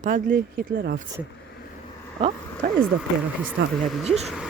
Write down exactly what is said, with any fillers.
padli hitlerowcy. O, to jest dopiero historia, widzisz?